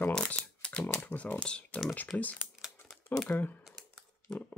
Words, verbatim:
Come out. Come out without damage, please. Okay.